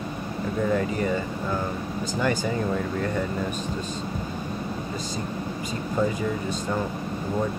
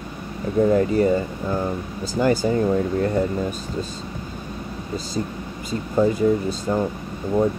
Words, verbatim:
a good idea. Um, it's nice anyway to be a hedonist. Just, just seek, seek pleasure. Just don't avoid